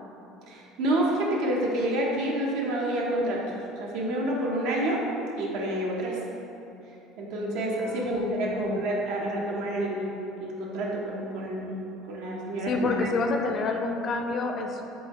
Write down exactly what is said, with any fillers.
No, fíjate que desde que llegué aquí no he firmado ya contratos. O sea, firmé uno por un año y pero ya llevo tres. Entonces, sí me gustaría como volver a a retomar el el contrato con con con la señora Sí, porque si vas a tener algún cambio, es